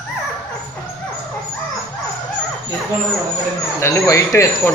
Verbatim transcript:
ನನ್ಗೆ ವೈಟ್ ಎತ್ಕೊಂಡು